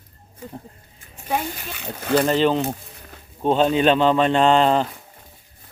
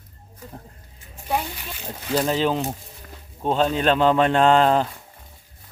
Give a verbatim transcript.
Thank you. At yan na yung kuha nila mama na